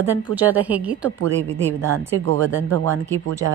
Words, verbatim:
गोवर्धन पूजा रहेगी तो पूरे विधि विधान से गोवर्धन भगवान की पूजा